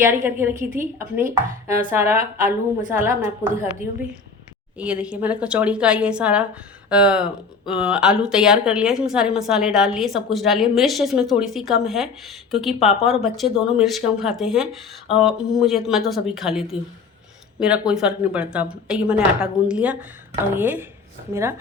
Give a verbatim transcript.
तैयारी करके रखी थी अपनी आ, सारा आलू मसाला मैं आपको दिखाती हूँ भी। ये देखिए मैंने कचौड़ी का ये सारा आ, आ, आलू तैयार कर लिया, इसमें सारे मसाले डाल लिए, सब कुछ डाल लिया। मिर्च इसमें थोड़ी सी कम है क्योंकि पापा और बच्चे दोनों मिर्च कम खाते हैं और मुझे मैं तो सभी खा लेती हूँ, मेरा कोई फ़र्क नहीं पड़ता। अब ये मैंने आटा गूंद लिया और ये मेरा